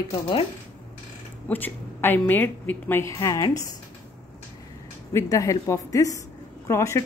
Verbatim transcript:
cover which I made with my hands with the help of this crochet